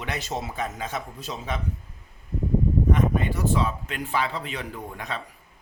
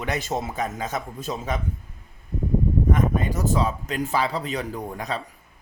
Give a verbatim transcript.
ได้ชมกันนะครับคุณผู้ชมครับในทดสอบเป็นไฟล์ภาพยนตร์ดูนะครับ